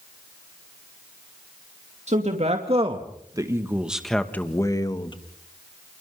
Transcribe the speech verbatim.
Some tobacco, the eagle's captor wailed.